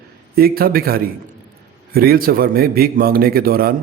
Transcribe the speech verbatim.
एक था भिखारी। रेल सफ़र में भीख मांगने के दौरान